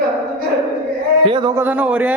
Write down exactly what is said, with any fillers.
हे दोघं जण वरे